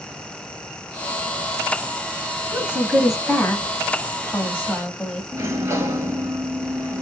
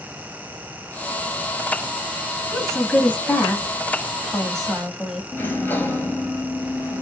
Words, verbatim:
Not so good as that, Paula sorrowfully.